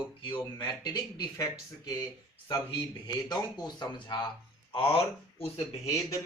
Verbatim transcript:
geometric defects के सभी भेदों को समझा और उस भेद